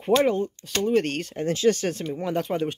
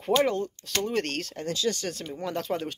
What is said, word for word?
quite a slew of these, and then she just sent me one. That's why there was